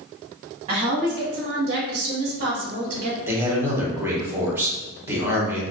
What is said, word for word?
I always get some on deck as soon as possible to get. They had another great force, the Army of